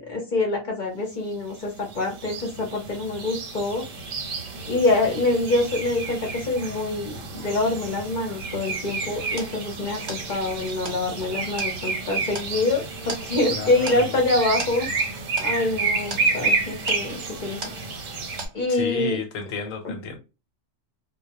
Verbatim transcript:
eh, si es la casa del vecino, o sea, esta parte, pues, esta parte no me gustó. Y ya me, yo me di cuenta que soy muy de lavarme las manos todo el tiempo, y entonces me ha costado no lavarme las manos tan seguido, porque es que ir hasta allá abajo, ay no, ay, qué, qué, qué pereza. Y Sí, te entiendo, te entiendo.